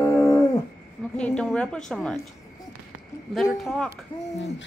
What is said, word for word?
Okay, don't rub her so much. Let her talk.